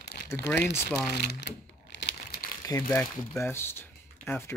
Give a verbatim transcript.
The grain spawn came back the best after